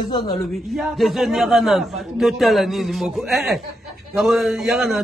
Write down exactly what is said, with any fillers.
Songa lobi. Dezo nyakana total nini moko. Eh eh. Ngabo yakana